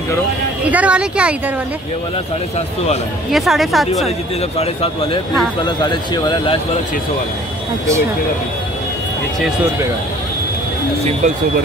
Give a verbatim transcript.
करो। इधर वाले क्या है? इधर वाले ये वाला साढ़े सात सौ वाला है। ये साढ़े सात सौ जितने सब साढ़े सात वाले है। हाँ। वाला साढ़े छः वाला, लास्ट वाला छः सौ वाला है। अच्छा। ये छः सौ रुपये का है, सिंपल सोबर।